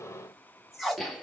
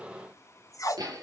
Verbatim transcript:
(no speech)